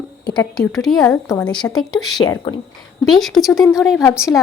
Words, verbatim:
এটার টিউটোরিয়াল তোমাদের সাথে একটু শেয়ার করি। বেশ কিছুদিন ধরেই ভাবছিলাম